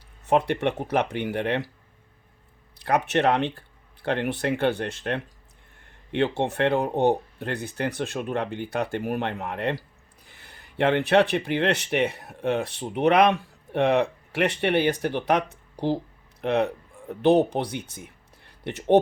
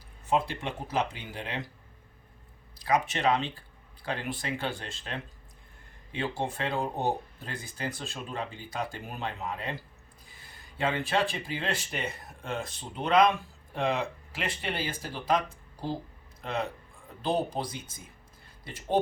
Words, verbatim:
foarte plăcut la prindere, cap ceramic care nu se încălzește, îi conferă o rezistență și o durabilitate mult mai mare. Iar în ceea ce privește uh, sudura, uh, cleștele este dotat cu uh, două poziții. Deci o